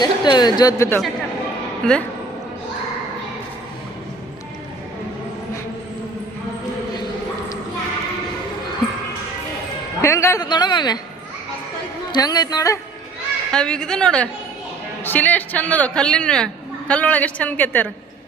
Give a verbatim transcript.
જોત બતાવ હવે ಹೆಂಗೆ ಕಾಣ್ತದೆ ನೋಡ ಮಾಮೆ ಹೆಂಗೈತೆ ನೋಡ ಅವಿಗಿದು ನೋಡ ಶಿಲೆ ಎಷ್ಟು ಚಂದ ಅದ ಕಲ್ಲಿನ ಕಲ್ಲೊಳಗೆ ಎಷ್ಟು ಚಂದ ಕೆತ್ತಾರ